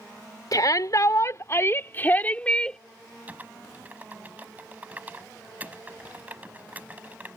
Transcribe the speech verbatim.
ten dollars? Are you kidding me?